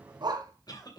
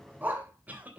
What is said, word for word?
(no speech)